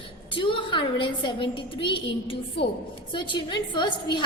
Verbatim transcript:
two hundred seventy-three into four. So children, first we have